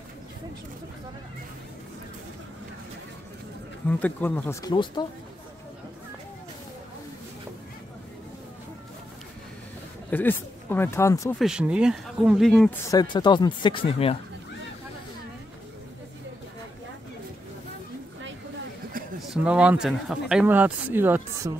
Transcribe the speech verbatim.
Im Hintergrund noch das Kloster. Es ist momentan so viel Schnee rumliegend seit zweitausendsechs nicht mehr. Das ist schon der Wahnsinn. Auf einmal hat es über